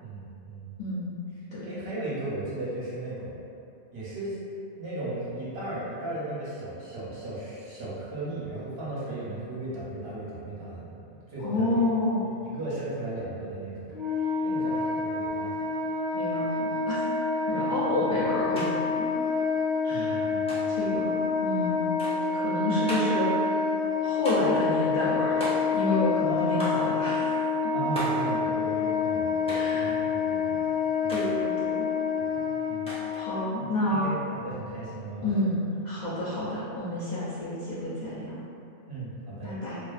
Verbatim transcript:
嗯嗯，嗯。对，还有一个我记得就是那种，也是那种一袋儿一袋儿的那个小小小小颗粒，然后放到水里面，它会越长越大，越长越大的那个，最后它会一哦，一个生出来两个的那种，那个叫什么我给忘了。没玩儿过。然后我没玩儿过这个。嗯嗯这个，嗯，可能是就是后来的年代玩儿的，因为我可能还没长大。啊，那有可能，有可能，对，有可能是这样。对嗯，对对。对，嗯，好，那今天那跟你聊得很开心哦。嗯，好的好的，我们下次有机会再聊，嗯，好的。拜拜。